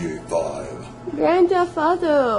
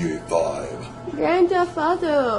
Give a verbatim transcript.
Five. Grandfather.